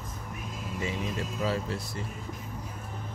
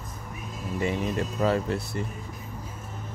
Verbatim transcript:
and they need a privacy.